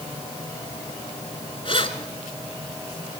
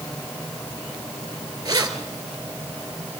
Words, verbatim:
(no speech)